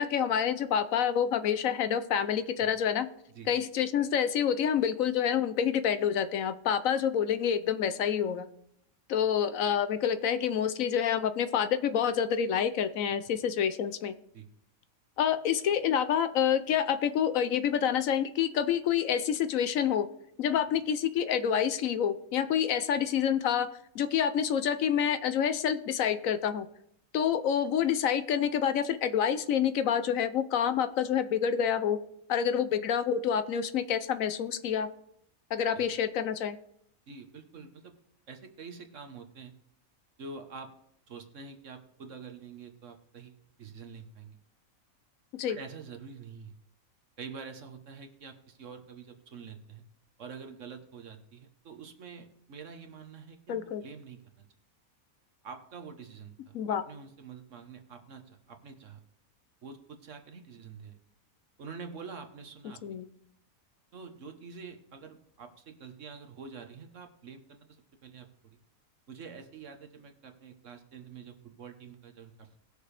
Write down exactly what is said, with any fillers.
कि हमारे जो पापा हैं वो हमेशा हेड ऑफ़ फैमिली की तरह जो है ना, जी। कई सिचुएशंस तो ऐसी होती है हम बिल्कुल जो है उन पे ही डिपेंड हो जाते हैं। अब पापा जो बोलेंगे एकदम वैसा ही होगा। तो अ, मेरे को लगता है कि मोस्टली जो है हम अपने फादर पे बहुत ज़्यादा रिलाई करते हैं ऐसी सिचुएशंस में। जी। अ, इसके अलावा अ, क्या आप मेरे को अ, ये भी बताना चाहेंगे कि कभी कोई ऐसी सिचुएशन हो जब आपने किसी की एडवाइस ली हो या कोई ऐसा डिसीजन था जो कि आपने सोचा कि मैं अ, जो है सेल्फ डिसाइड करता हूँ, तो अ, वो डिसाइड करने के बाद या फिर एडवाइस लेने के बाद जो है वो काम आपका जो है बिगड़ गया हो, और अगर वो बिगड़ा हो तो आपने उसमें कैसा महसूस किया? अगर आप ये जी। शेयर करना चाहें। जी, बिल्कुल मतलब ऐसे कई से काम होते हैं, जो आप सोचते हैं कि आप खुद अगर लेंगे तो आप सही डिसीज़न ले पाएँगे, जी। बट ऐसा ज़रूरी नहीं है। कई बार ऐसा होता है कि आप किसी और का भी जब सुन लेते हैं और अगर गलत हो जाती है, तो उसमें मेरा ये मानना है कि आपको बिल्कुल। ब्लेम नहीं करना चाहिए। आपका वो डिसीज़न था, वाह! आपने उनसे मदद माँगने आपना चाहा आपने चाहा, वो खुद से आके नहीं डिसीज़न दे रहे। उन्होंने बोला, आपने सुना, जी। आपने तो जो चीज़ें अगर आपसे गलतियाँ अगर हो जा रही हैं, तो आप ब्लेम करना तो सबसे पहले आप छोड़िए। मुझे ऐसे ही याद है जब मैं अपने क्लास टेंथ में जब फुटबॉल टीम का जब कैप्टन था।